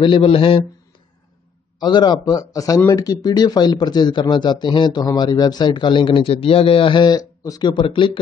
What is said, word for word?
Available हैं। अगर आप असाइनमेंट की पीडीएफ फाइल परचेज करना चाहते हैं तो हमारी वेबसाइट का लिंक नीचे दिया गया है, उसके ऊपर क्लिक